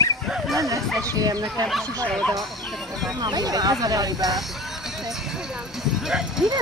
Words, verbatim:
Nem lesz esélyem nekem, sose oda. Ez a realitás.